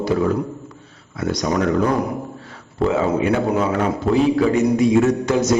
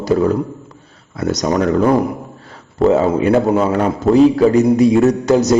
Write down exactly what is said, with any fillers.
பௌத்தர்களும் அந்த சமணர்களும் என்ன பண்ணுவாங்கன்னா பொய் கடிந்து இருத்தல்